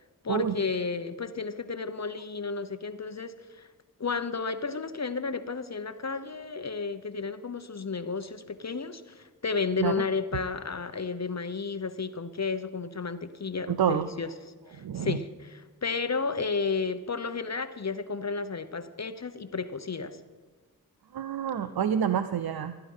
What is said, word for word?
Uy, porque pues tienes que tener molino, no sé qué. Entonces, cuando hay personas que venden arepas así en la calle, eh, que tienen como sus negocios pequeños, te venden una claro, arepa ah, eh, de maíz, así con queso, con mucha mantequilla, con todo. deliciosas. Sí, pero eh, por lo general aquí ya se compran las arepas hechas y precocidas. Ah, hay una masa ya.